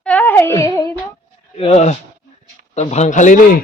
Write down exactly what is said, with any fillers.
Ay, ay na. Yeah. Tabang kali ni.